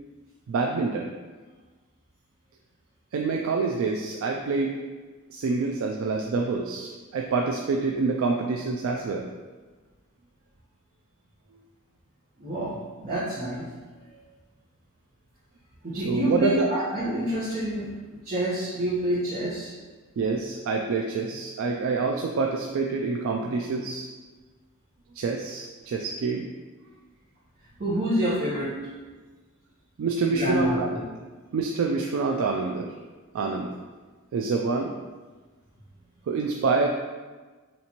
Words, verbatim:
Badminton. In my college days, I played singles as well as doubles. I participated in the competitions as well. Do So, you what are play? the I- I'm interested in chess. Do you play chess? Yes, I play chess. I, I also participated in competitions, chess, chess game. Who, who's your favorite mister grandmother? Vishwanath, mister Vishwanath Anand, Anand is the one who inspired